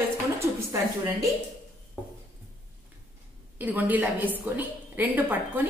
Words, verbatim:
వేసుకొని చూపిస్తాను చూడండి. ఇదిగోండి ఇలా వేసుకొని రెండు పట్టుకొని